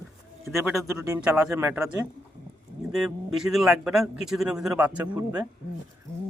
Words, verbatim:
এদের পেটে দুটো ডিম চালা আছে ম্যাটরাজে। এদের বেশি দিন লাগবে না, কিছুদিনের ভিতরে বাচ্চা ফুটবে।